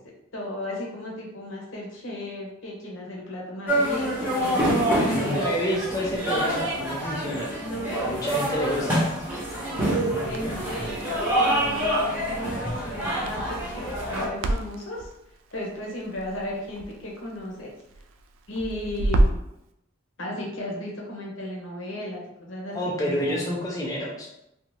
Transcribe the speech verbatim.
Todo así como tipo MasterChef, que quién hace el plato más rico. No he visto ese programa, cómo funciona. Mucha gente le gusta. Famosos, entonces pues siempre vas a ver gente que conoces. Y así que has visto como en telenovelas y cosas así. Oh, pero ellos son cocineros.